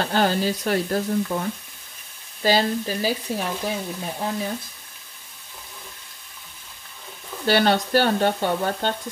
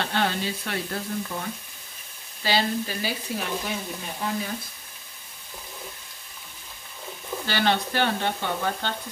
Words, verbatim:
iron it so it doesn't burn. Then the next thing, I'll go in with my onions. Then I'll stay on that for about thirty